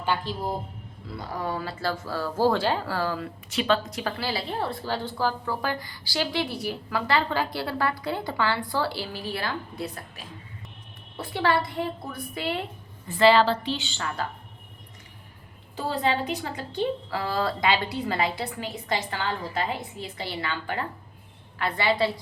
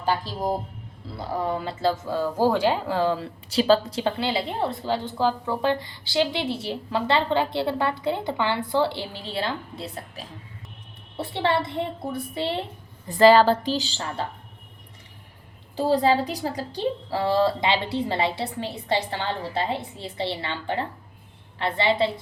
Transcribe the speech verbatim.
ताकि वो आ, मतलब आ, वो हो जाए, चिपक चिपकने लगे। और उसके बाद उसको आप प्रॉपर शेप दे दीजिए। मकदार खुराक की अगर बात करें तो पाँच सौ मिलीग्राम दे सकते हैं। उसके बाद है कुर्से ज़याबती सादा। तो ज़याबतीस मतलब कि डायबिटीज़ मेलाइटस में इसका इस्तेमाल होता है, इसलिए इसका ये नाम पड़ा। अज़ाय